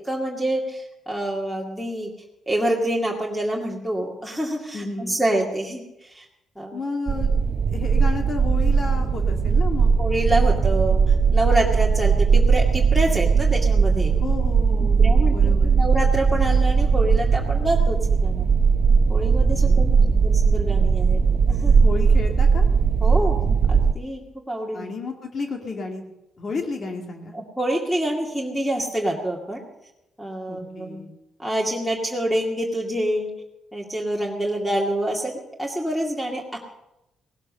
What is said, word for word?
इतकं म्हणजे अ, अगदी एव्हरग्रीन आपण ज्याला म्हणतो हं, हं, हं. असं आहे ते. अ मग अ, हे गाणं तर होळीला होत असेल ना मग? होळीला होतं, नवरात्रात चालतं. टिपऱ्या टिपऱ्याच आहेत ना त्याच्यामध्ये. हो, हो, हो, टिपऱ्या हो. म्हटलं बरोबर की आहे. नवरात्र पण आलं आणि होळीला तर आपण गातोच हे गाणं. होळीमध्ये सुद्धा खूप सुंदर-सुंदर गाणी आहेत. होळी खेळता का? हो, अगदी खूप आवडीने. आणि मग कुठली-कुठली गाणी? होळीतली गाणी सांगा. होळीतली गाणी हिंदी जास्त गातो आपण. अ, ओके. आज ना छोडेंगे तुझे, चलो रंग लगा लो असं असे बरेच गाणे आ